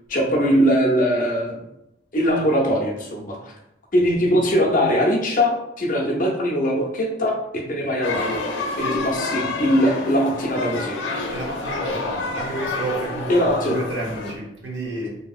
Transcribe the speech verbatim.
c'è proprio il, il, il laboratorio, insomma. Quindi ti consiglio di andare a Riccia, ti prendi un bel panino con la porchetta e te ne vai a lavorare. Quindi ti passi il, la mattinata così. E la mattina per tre amici, quindi